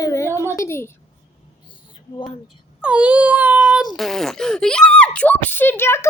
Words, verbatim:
Evet. Ama değil. Ya çok sıcak